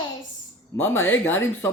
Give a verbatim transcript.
Mama, hey, got him some.